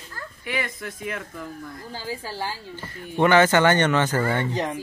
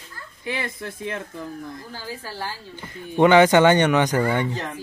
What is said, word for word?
Eso es cierto, mamá. Una vez al año. Sí. Una vez al año no hace daño.